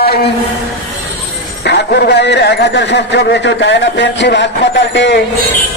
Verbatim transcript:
ঠাকুরগাঁয়ের এক হাজার ষষ্ঠ বিশ্ব চায়না ফ্রেন্ডশিপ হাসপাতালটি